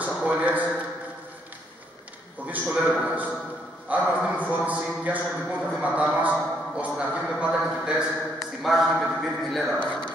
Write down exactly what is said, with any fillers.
απώλειας το δύσκολο έργο μας. Άρα αυτή μου φώτιση πιάσουν λοιπόν τα βήματά μας, ώστε να γίνουμε πάντα νικητές στη μάχη με την πύρινη λέδα.